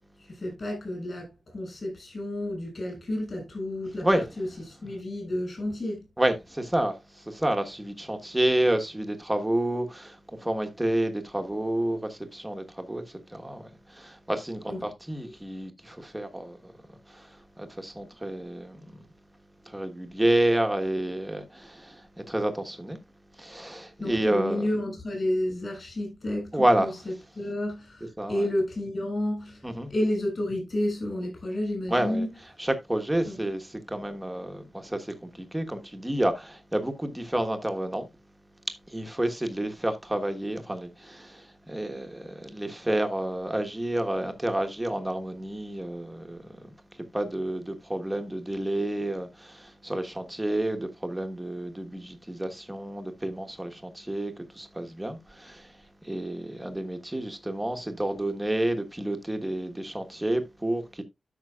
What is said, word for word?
Tu fais pas que de la conception ou du calcul, tu as toute la Oui, partie aussi suivi de chantier. ouais, c'est ça. C'est ça, la suivi de chantier, euh, suivi des travaux, conformité des travaux, réception des travaux, et cetera ouais. Bah, c'est une grande Donc, partie qui- qu'il faut faire euh, de façon très, très régulière et, et très attentionnée. donc Et tu es au euh, milieu entre les architectes ou voilà, concepteurs c'est ça, et ouais. le client Mhm. et les autorités selon les projets, Ouais, ouais. j'imagine. Chaque projet, c'est c'est quand même euh, bon, c'est assez compliqué. Comme tu dis, il y a, il y a beaucoup de différents intervenants. Il faut essayer de les faire travailler, enfin les, euh, les faire euh, agir, euh, interagir en harmonie, euh, pour qu'il n'y ait pas de, de problème de délai euh, sur les chantiers, de problème de, de budgétisation, de paiement sur les chantiers, que tout se passe bien. Et un des métiers, justement, c'est d'ordonner, de piloter des, des chantiers pour qu'ils